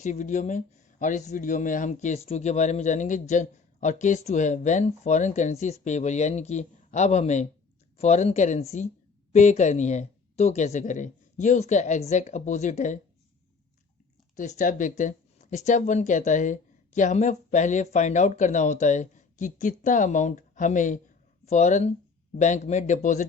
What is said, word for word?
इसी वीडियो में। और इस वीडियो में हम केस टू के बारे में जानेंगे। जन और केस टू है when foreign currency is payable, यानी कि अब हमें फॉरेन करेंसी पे करनी है तो कैसे करें। ये उसका एग्जैक्ट अपोजिट है। तो स्टेप देखते हैं। स्टेप वन कहता है कि हमें पहले फाइंड आउट करना होता है कि कितना अमाउंट हमें फॉरेन बैंक में डिपॉजिट